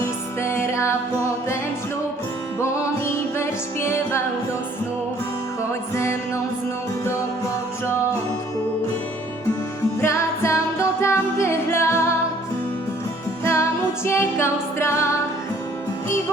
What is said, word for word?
Mister, a potem ślub, Bon Iver śpiewał do snu. Chodź ze mną znów do początku. Wracam do tamtych lat, tam uciekał strach.